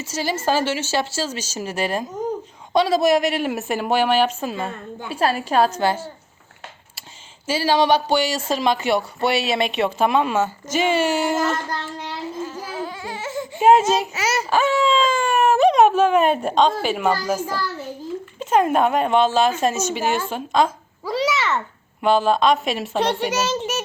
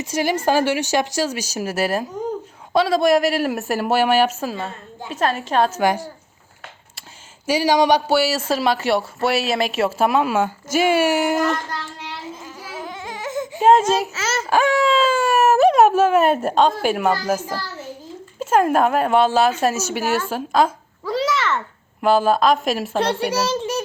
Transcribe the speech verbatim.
Bitirelim, sana dönüş yapacağız biz şimdi Derin. Ona da boya verelim mi senin? Boyama yapsın mı? Bir tane kağıt ver. Derin ama bak boyayı ısırmak yok. Boyayı yemek yok, tamam mı? Cık. Gelecek. Aa, bak abla verdi. Aferin ablası. Bir tane daha ver. Vallahi sen işi biliyorsun. Al. Bunlar. Vallahi aferin sana senin.